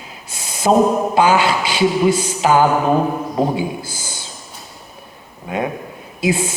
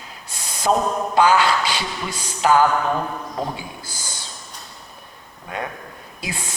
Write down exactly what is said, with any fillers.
são parte do Estado burguês, né? E